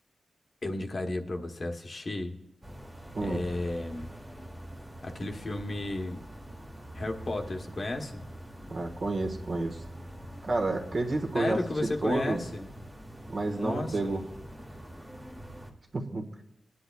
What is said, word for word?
eu indicaria pra você assistir Hum. é, aquele filme Harry Potter, você conhece? Ah, conheço, conheço. Cara, acredito que eu já Sério que assisti você todos, conhece? mas não me Nossa. pegou.